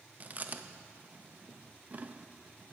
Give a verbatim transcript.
(no speech)